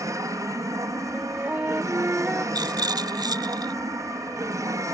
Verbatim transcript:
(no speech)